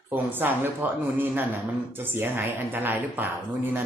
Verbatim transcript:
โครงสร้างหรือเพราะนู่นนี่นั่นน่ะมันจะเสียหายอันตรายหรือเปล่านู่นนี่นั่น